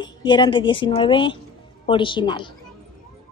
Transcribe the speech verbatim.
y eran de diecinueve original.